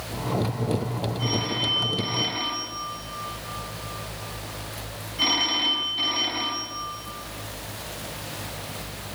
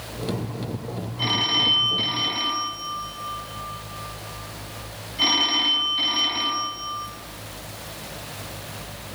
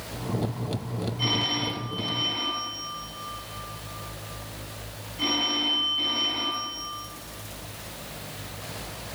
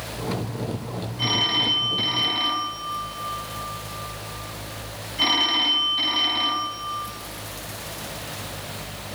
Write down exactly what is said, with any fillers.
(no speech)